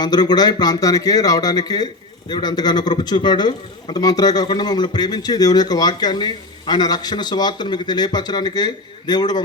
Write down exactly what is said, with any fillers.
అందరం కూడా ఈ ప్రాంతానికి రావడానికి దేవుడు ఎంతగానో కృప చూపాడు. అంత మాత్రమే కాకుండా మమ్మల్ని ప్రేమించి దేవుని యొక్క వాక్యాన్ని, ఆయన రక్షణ సువార్తను మీకు తెలియపరచడానికి దేవుడు